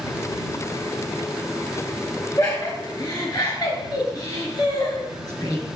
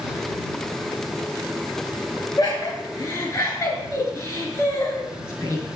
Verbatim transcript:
Sorry.